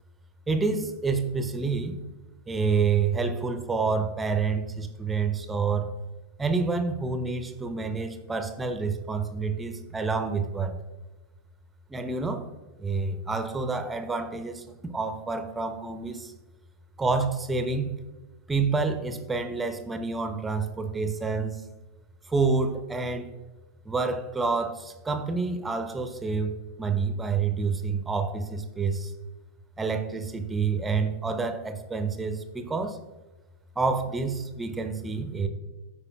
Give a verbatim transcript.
It is especially eh, helpful for parents, students, or anyone who needs to manage personal responsibilities along with work. And you know, eh, also the advantages of work from home is cost saving. People spend less money on transportations, food, and work clothes. Company also save money by reducing office space, electricity, and other expenses. Because of this, we can see it.